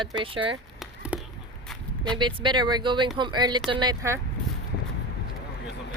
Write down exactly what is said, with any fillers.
blood pressure. Maybe it's better we're going home early tonight, huh?